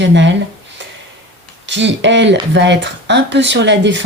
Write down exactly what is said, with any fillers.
qui elle va être un peu sur la défense